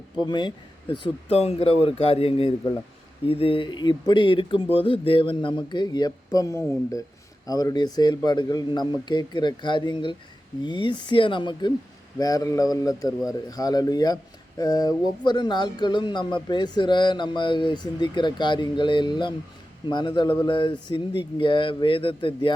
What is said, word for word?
எப்பவுமே சுத்தங்கிற ஒரு காரியங்கள் இருக்கலாம். இது இப்படி இருக்கும்போது தேவன் நமக்கு எப்பவும் உண்டு. அவருடைய செயல்பாடுகள் நம்ம கேட்குற காரியங்கள் ஈஸியாக நமக்கு வேறு லெவலில் தருவார். ஹல்லேலூயா. ஒவ்வொரு நாட்களும் நம்ம பேசுகிற நம்ம சிந்திக்கிற காரியங்களை எல்லாம் மனதளவில் சிந்திங்க. வேதத்தை தியா